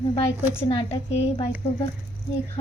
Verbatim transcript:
बायकोचे नाटक आहे. बायको एक